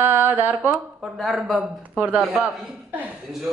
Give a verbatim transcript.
Darko? For the arbab. For the arbab.